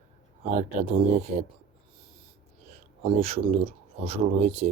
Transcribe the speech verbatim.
আর একটা ধনিয়া ক্ষেত, অনেক সুন্দর ফসল হয়েছে।